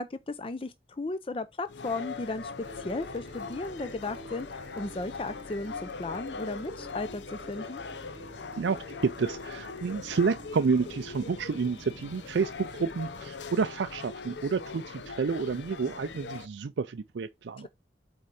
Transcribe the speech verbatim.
Gibt es eigentlich Tools oder Plattformen, die dann speziell für Studierende gedacht sind, um solche Aktionen zu planen oder Mitstreiter zu finden? Ja, auch die gibt es. Slack-Communities von Hochschulinitiativen, Facebook-Gruppen oder Fachschaften oder Tools wie Trello oder Miro eignen sich super für die Projektplanung.